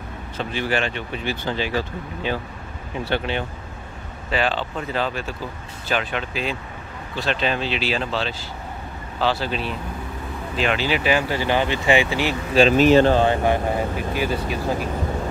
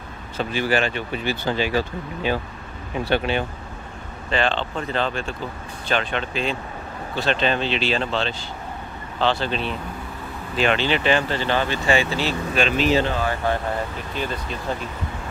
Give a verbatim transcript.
सब्जी वगैरह जो कुछ भी तुम जाएगा उत्थों लेने हो इन सकने हो। तो अपर जनाब ये को झाड़ छड़ पे कुछ टाइम जी है ना बारिश आ सकनी है। दिहाड़ी ने टाइम तो जनाब इतना इतनी गर्मी है ना, हाय हाय हाय कि दसिए तुसें कि